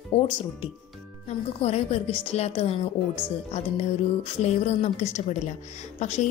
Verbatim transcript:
Oats റൊട്ടി. നമുക്ക് കുറേ പേർക്ക് ഇഷ്ടമില്ലാത്തതാണ് ഓട്സ്. അതിൻ്റെ ഒരു ഫ്ലേവറൊന്നും നമുക്ക് ഇഷ്ടപ്പെടില്ല. പക്ഷേ